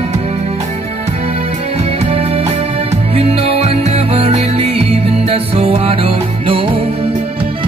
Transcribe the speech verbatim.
You know I never really leave, and that's so I don't know.